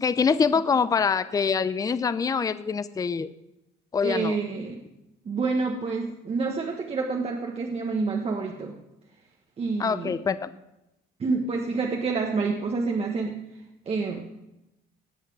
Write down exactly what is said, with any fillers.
Ok, ¿tienes tiempo como para que adivines la mía o ya te tienes que ir? ¿O ya no? Eh, bueno, pues no solo te quiero contar porque es mi animal favorito. Ah, ok, Y cuéntame. pues fíjate que las mariposas se me hacen eh,